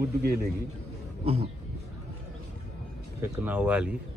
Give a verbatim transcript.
bu duggee léegi fekk naa waal yi